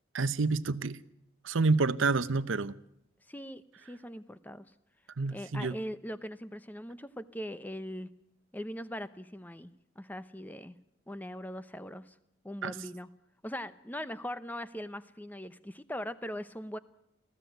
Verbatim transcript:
Así he visto que son importados, ¿no? Pero, Sí, sí son importados. anda, Eh, sí, a- yo, el- lo que nos impresionó mucho fue que el, el vino es baratísimo ahí. O sea, así de un euro, dos euros, un buen as- vino. O sea, no el mejor, no así el más fino y exquisito, ¿verdad? Pero es un buen...